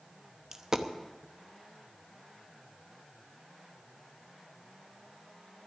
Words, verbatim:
(no speech)